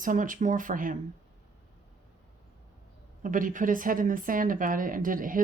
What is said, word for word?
so much more for him. But he put his head in the sand about it and did it his